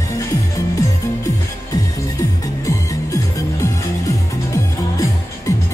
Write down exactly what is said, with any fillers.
(no speech)